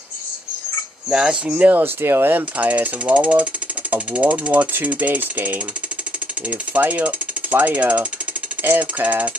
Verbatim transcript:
Now, as you know, Steel Empire is a World War a World War Two based game. You fire fire aircraft